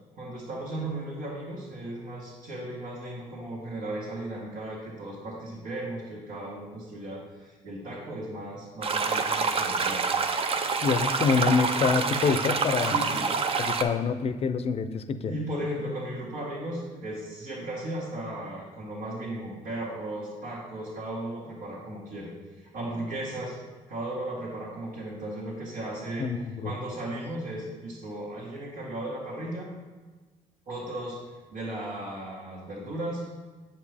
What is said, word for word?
Cuando estamos en reuniones de amigos es más chévere y más lindo como generar esa dinámica de que todos participemos, que cada uno construya el taco, es más, más interesante como que Y haces como una mezcla tipo buffet para, para que cada uno aplique los ingredientes que quiera. Y por ejemplo, con mi grupo de amigos es siempre así, hasta con lo más mínimo, perros, tacos, cada uno lo prepara como quiere. Hamburguesas, cada uno lo prepara como quiere. Entonces lo que se hace Mm, cuando salimos es, listo, alguien encargado de la parrilla, otros de las verduras